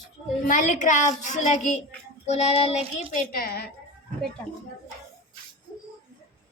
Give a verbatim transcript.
మళ్ళీ క్రాప్స్లకి పొలాలకి పెట్ట పెట్టాలి.